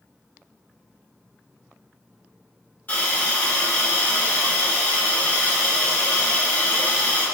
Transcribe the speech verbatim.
(no speech)